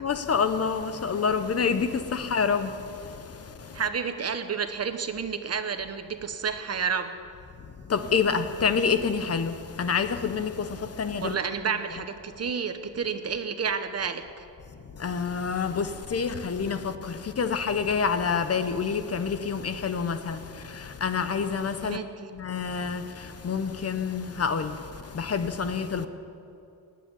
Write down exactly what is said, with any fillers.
ما شاء الله ما شاء الله، ربنا يديك الصحة يا رب. حبيبة قلبي ما تحرمش منك ابدا ويديك الصحة يا رب. طب ايه بقى بتعملي ايه تاني حلو؟ انا عايزه اخد منك وصفات تانية غير. والله انا بعمل حاجات كتير كتير، انت ايه اللي جاي على بالك؟ آه بصي خليني افكر في كذا حاجه جايه على بالي، قولي لي بتعملي فيهم ايه حلو مثلا. انا عايزه مثلا آه ممكن هقول بحب صينيه الب...